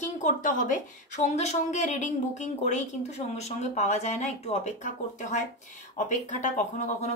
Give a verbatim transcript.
Booking করতে হবে, সঙ্গে সঙ্গে রিডিং বুকিং করেই কিন্তু সঙ্গে সঙ্গে পাওয়া যায় না, একটু অপেক্ষা করতে হয়। অপেক্ষাটা কখনো কখনো